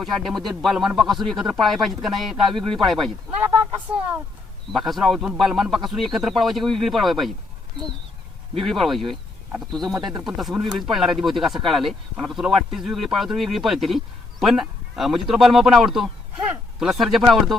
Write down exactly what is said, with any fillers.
अड्ड्यामध्ये बालमान बकासूर एकत्र पळायला पाहिजेत का नाही, का वेगळी पळायला पाहिजेत? मला बकासूर बकासूर आवडतो, पण बालमान बकासूर एकत्र पळवायचे का वेगळी पळवायला पाहिजेत? वेगळी पळवायची होय. आता तुझं मत आहे तर पण तसं पण वेगळीच पळणार आहे ती बहुतेक असं कळाले. पण आता तुला वाटतेच वेगळी पळव तर वेगळी पळते. पण म्हणजे तुला बालमा पण आवडतो, तुला सर्जा पण आवडतो,